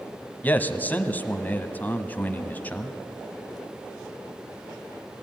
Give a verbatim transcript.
Yes, and send us one at a time joining his child.